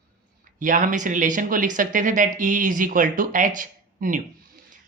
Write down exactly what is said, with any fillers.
या हम इस रिलेशन को लिख सकते थे that E is equal to H new.